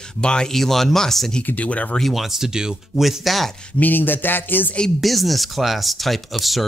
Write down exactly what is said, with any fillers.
by Elon Musk, and he could do whatever he wants to do with that, meaning that that is a business class type of service.